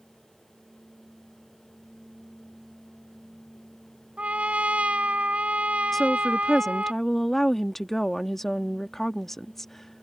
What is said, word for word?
So for the present, I will allow him to go on his own recognizance.